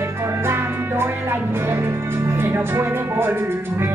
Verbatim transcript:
Recordando el ayer que no puede volver.